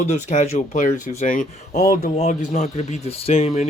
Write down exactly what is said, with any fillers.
those casual players who saying, oh, the log is not going to be the same anymore.